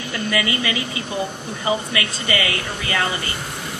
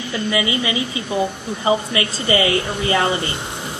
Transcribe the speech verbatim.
the many, many people who helped make today a reality.